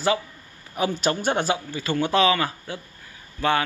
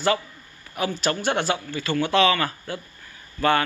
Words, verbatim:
rộng, âm trống rất là rộng vì thùng nó to mà rất, và